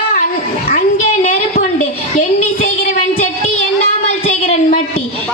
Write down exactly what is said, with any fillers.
அங்கே நெருப்புண்டு எண்ணி செய்கிறவன் செட்டி எண்ணாமல் செய்கிறன் மட்டி